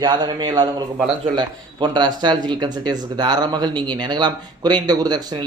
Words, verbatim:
ஜாதகமே இல்லாதவங்களுக்கு பலன் சொல்ல போன்ற அஸ்ட்ராலஜிக்கல் கன்சல்டேஷனுக்கு தாராளமாக நீங்கள் நினைக்கலாம். குறைந்த குருதட்சணை